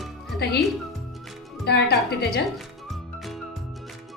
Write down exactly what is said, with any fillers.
आता ही डाळ टाकते त्याच्यात.